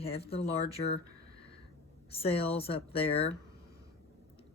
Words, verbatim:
have the larger sails up there.